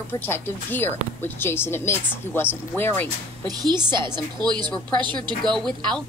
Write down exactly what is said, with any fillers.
protective gear, which Jason admits he wasn't wearing. But he says employees were pressured to go without